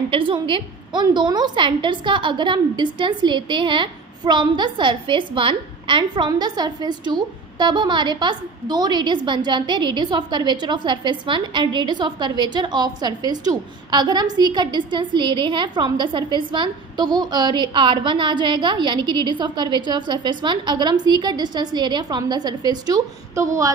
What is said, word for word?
Centres होंगे, उन दोनों सेंटर्स का अगर हम डिस्टेंस लेते हैं from the surface one and from the surface to, तब हमारे पास दो रेडियस बन जाते हैं, radius of curvature of surface one and radius of curvature of surface to. अगर हम सी का डिस्टेंस ले रहे हैं फ्रॉम द सरफेस वन तो वो आर वन आ जाएगा, यानी कि radius of curvature of surface one. अगर हम सी का डिस्टेंस ले रहे हैं फ्रॉम द सरफेस टू तो वो